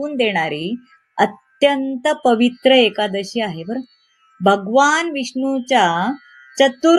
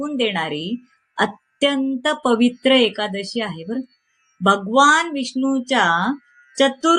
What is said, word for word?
देणारी अत्यंत पवित्र एकादशी आहे बरं. भगवान विष्णूच्या चतुर